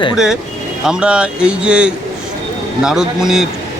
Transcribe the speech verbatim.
আমরা এই যে নারদ মুনির